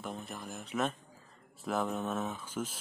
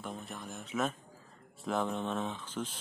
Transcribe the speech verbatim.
Tomosha qilyapsizlar. Sizlar bilan mana maxsus